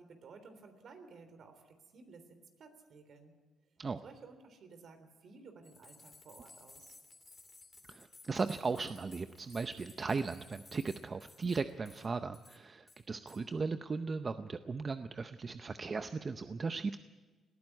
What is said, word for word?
die Bedeutung von Kleingeld oder auch flexible Sitzplatzregeln. Oh, Solche Unterschiede sagen viel über den Alltag vor Ort aus. das habe ich auch schon erlebt. Zum Beispiel in Thailand beim Ticketkauf direkt beim Fahrer. Gibt es kulturelle Gründe, warum der Umgang mit öffentlichen Verkehrsmitteln so unterschiedlich ist?